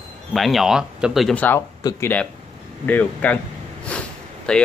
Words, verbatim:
bản nhỏ chấm bốn chấm sáu cực kỳ đẹp, đều cân.